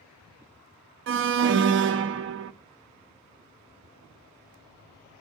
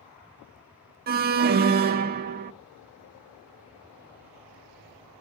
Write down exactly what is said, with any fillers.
(no speech)